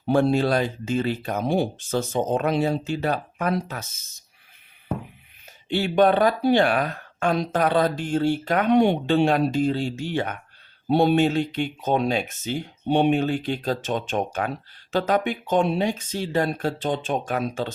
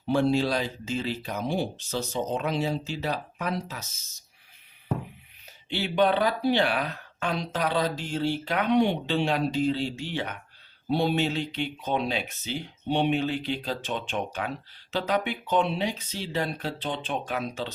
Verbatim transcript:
menilai diri kamu seseorang yang tidak pantas. Ibaratnya antara diri kamu dengan diri dia memiliki koneksi, memiliki kecocokan, tetapi koneksi dan kecocokan tersebut